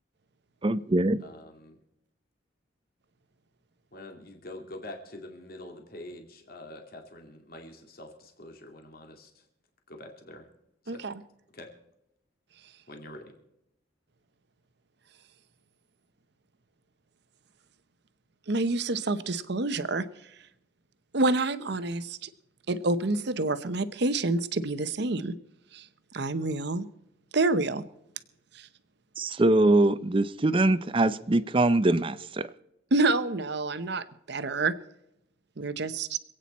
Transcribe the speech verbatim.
OK. Why don't you go go back to the middle of the page, uh, Catherine, my use of self-disclosure when I'm honest. Go back to there. Okay. Okay. When you're ready. My use of self-disclosure. When I'm honest, it opens the door for my patients to be the same. I'm real, they're real. So the student has become the master. No, no, I'm not better. We're just